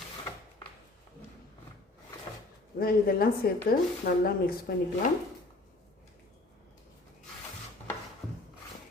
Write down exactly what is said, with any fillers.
இதெல்லாம் சேர்த்து நல்லா மிக்ஸ் பண்ணிக்கலாம்.